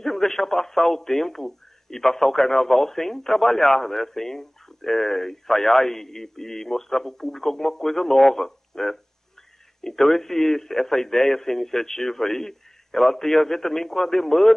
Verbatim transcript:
Não deixar passar o tempo e passar o carnaval sem trabalhar, né? Sem é, ensaiar e, e, e mostrar para o público alguma coisa nova, né? Então esse, essa ideia, essa iniciativa aí, ela tem a ver também com a demanda